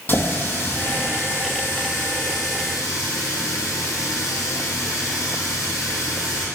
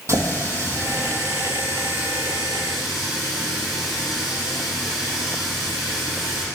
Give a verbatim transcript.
(no speech)